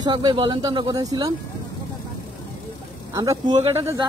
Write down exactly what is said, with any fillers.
শখ ভাই বলেন তো আমরা কোথায় ছিলাম? আমরা কুয়াকাটাতে